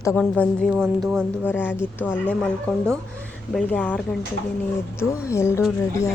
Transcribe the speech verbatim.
ತಗೊಂಡು ಬಂದ್ವಿ. ಒಂದು ಒಂದೂವರೆ ಆಗಿತ್ತು. ಅಲ್ಲೇ ಮಲ್ಕೊಂಡು ಬೆಳಗ್ಗೆ ಆರು ಗಂಟೆಗೆ ಎದ್ದು ಎಲ್ಲರೂ ರೆಡಿ